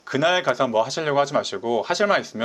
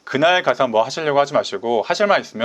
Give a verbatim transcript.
그날 가서 뭐 하시려고 하지 마시고 하실 말 있으면